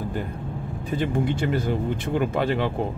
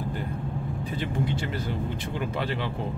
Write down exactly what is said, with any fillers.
근데 퇴전 분기점에서 우측으로 빠져갖고